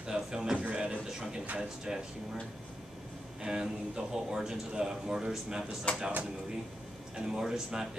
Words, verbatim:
The filmmaker added the shrunken heads to add humor, and the whole origin to the Mordor's map is left out in the movie. And the Mordor's map